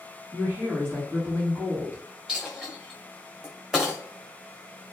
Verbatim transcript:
Your hair is like rippling gold.